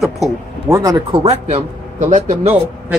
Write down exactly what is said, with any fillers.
the Pope. We're going to correct them to let them know that